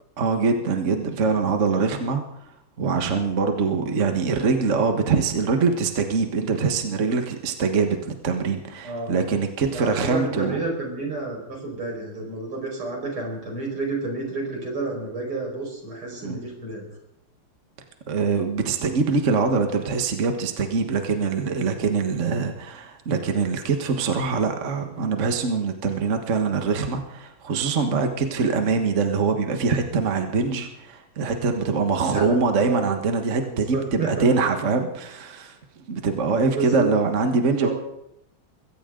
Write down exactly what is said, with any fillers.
اه جدا جدا فعلا عضلة رخمة. وعشان برضو يعني الرجل اه بتحس الرجل بتستجيب، انت بتحس ان رجلك استجابت للتمرين. اه لكن الكتف لا، تمرينة تمرينة رخامته. التمرينة باخد بالي يعني الموضوع ده بيحصل عندك، يعني تمرينة رجل تمرينة رجل كده لما باجي ابص بحس ان في اختلاف. آه، بتستجيب ليك العضلة، انت بتحس بيها بتستجيب. لكن ال... لكن ال... لكن الكتف بصراحة لا، انا بحس انه من التمرينات فعلا الرخمة. خصوصا بقى الكتف الامامي ده اللي هو بيبقى فيه حتة مع البنج، الحتة بتبقى مخرومة دايما اه عندنا، دي الحتة دي بتبقى تنحى، فاهم؟ بتبقى واقف كده، لو بالظبط. انا عندي بنج.